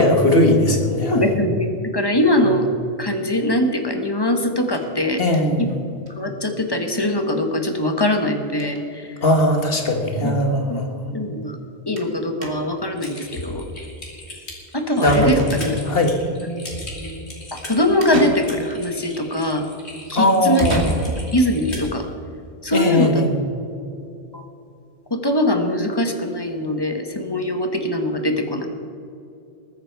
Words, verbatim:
古いですよね。そうですね。だから今の感じなんていうかニュアンスとかって今ええ変わっちゃってたりするのかどうかちょっとわからないので、ああ、確かに。うんうんうんうん、いいのかどうかはわからないんですけど、あとはあれなるほど。ですかね、はい。子供が出てくる話とか、キッズ向け、デあィズニーとか、あ、そういうのだとええ言葉が難しくないので、専門用語的なのが出てこない。